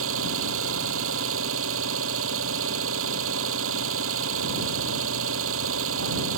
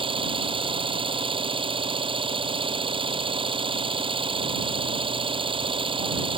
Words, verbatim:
(no speech)